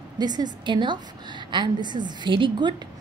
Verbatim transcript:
This is enough and this is very good.